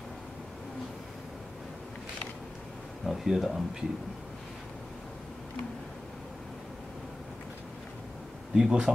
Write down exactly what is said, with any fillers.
Now here the armpit. Do you go some